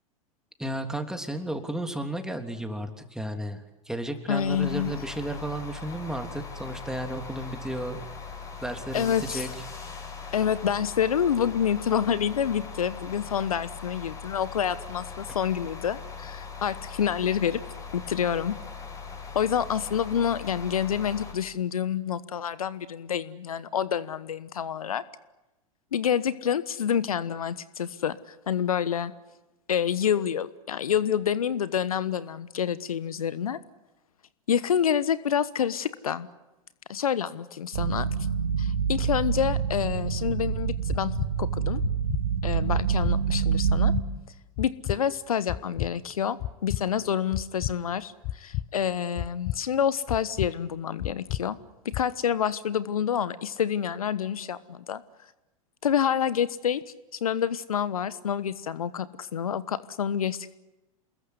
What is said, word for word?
Ya kanka senin de okulun sonuna geldiği gibi artık yani. Gelecek planları Ay, üzerinde bir şeyler falan düşündün mü artık? Sonuçta yani okulun bitiyor, derslerin evet. bitecek. Evet derslerim bugün itibariyle bitti. Bugün son dersime girdim ve okul hayatımın aslında son günüydü. Artık finalleri verip bitiriyorum. O yüzden aslında bunu yani geleceğimi en çok düşündüğüm noktalardan birindeyim. Yani o dönemdeyim tam olarak. Bir gelecek planı çizdim kendime açıkçası. Hani böyle e, yıl yıl, yani yıl yıl demeyeyim de dönem dönem geleceğim üzerine. Yakın gelecek biraz karışık da. Şöyle anlatayım sana. İlk önce e, şimdi benim bitti. Ben hukuk okudum. E, belki anlatmışımdır sana. Bitti ve staj yapmam gerekiyor. Bir sene zorunlu stajım var. E, şimdi o staj yerimi bulmam gerekiyor. Birkaç yere başvuruda bulundum ama istediğim yerler dönüş yapmadı. Tabii hala geç değil. Şimdi önümde bir sınav var. Sınavı geçeceğim. Avukatlık sınavı. Avukatlık sınavını geçtik.